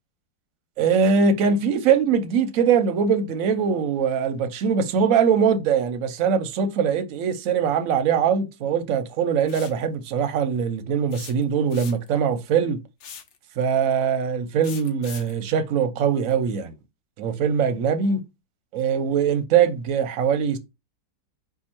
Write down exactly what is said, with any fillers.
آه، كان في فيلم جديد كده لروبرت دينيرو والباتشينو، بس هو بقى له مده يعني. بس انا بالصدفه لقيت ايه السينما عامله عليه عرض، فقلت هدخله لان انا بحب بصراحه الاثنين ممثلين دول، ولما اجتمعوا في فيلم فالفيلم آه، شكله قوي قوي يعني. هو فيلم اجنبي، آه، وانتاج حوالي